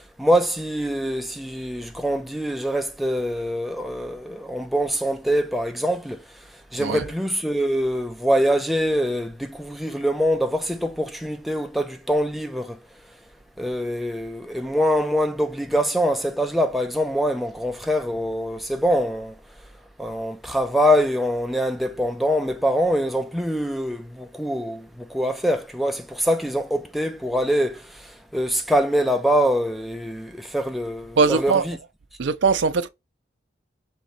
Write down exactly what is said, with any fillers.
Moi, si, si je grandis, je reste euh, euh, en bonne santé, par exemple, j'aimerais Ouais. plus euh, voyager, euh, découvrir le monde, avoir cette opportunité où tu as du temps libre euh, et moins, moins d'obligations à cet âge-là. Par exemple, moi et mon grand frère, oh, c'est bon, on, on travaille, on est indépendant. Mes parents, ils n'ont plus beaucoup, beaucoup à faire, tu vois. C'est pour ça qu'ils ont opté pour aller euh, se calmer là-bas euh, et, et faire le, Moi, je faire leur pense, vie. je pense en fait